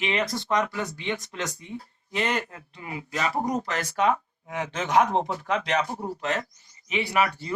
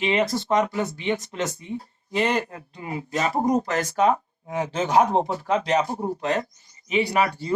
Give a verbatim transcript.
ए x square plus B x plus सी ये व्यापक रूप है, इसका द्विघात बहुपद का व्यापक रूप है। ए इज नॉट जीरो